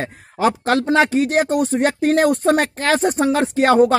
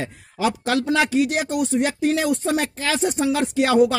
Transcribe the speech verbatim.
आप कल्पना कीजिए कि उस व्यक्ति ने उस समय कैसे संघर्ष किया होगा।